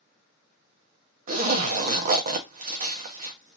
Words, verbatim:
(no speech)